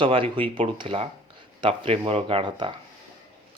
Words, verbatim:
ସବାରି ହୋଇ ପଡ଼ୁଥିଲା ତା ପ୍ରେମର ଗାଢ଼ତା।